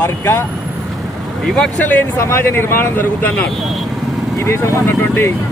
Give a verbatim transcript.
వర్గ వివక్ష లేని సమాజ నిర్మాణం జరుగుతున్నాడు. ఈ దేశంలో ఉన్నటువంటి